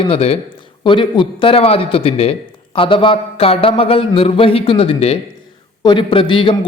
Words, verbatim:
ുന്നത് ഒരു ഉത്തരവാദിത്വത്തിന്റെ അഥവാ കടമകൾ നിർവഹിക്കുന്നതിന്റെ ഒരു പ്രതീകം